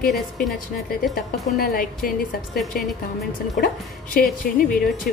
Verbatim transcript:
ఈ రెసిపీ నచ్చినట్లయితే తప్పకుండా లైక్ చేయండి, సబ్స్క్రైబ్ చేయండి, కామెంట్స్ ని కూడా షేర్ చేయండి. వీడియో